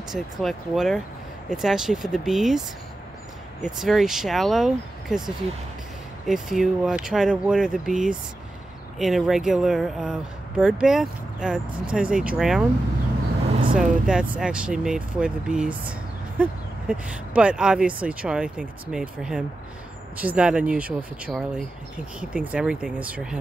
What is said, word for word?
to collect water. It's actually for the bees. It's very shallow because if you if you uh, try to water the bees in a regular uh, bird bath, uh, sometimes they drown. So that's actually made for the bees. But obviously Charlie thinks it's made for him, which is not unusual for Charlie. I think he thinks everything is for him.